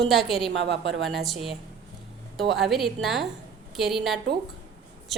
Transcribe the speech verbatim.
ગુંદા કેરીમાં વાપરવાના છીએ. તો આવી રીતના કેરીના ટૂંક